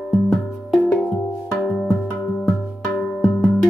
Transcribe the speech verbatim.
(no speech)